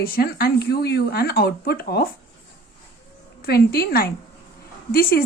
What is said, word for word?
and give you an output of twenty-nine. This is